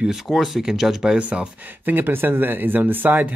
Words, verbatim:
few scores, so you can judge by yourself. Fingerprint sensor is on the side,